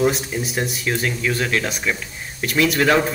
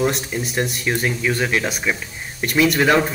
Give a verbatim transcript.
first instance using user data script, which means without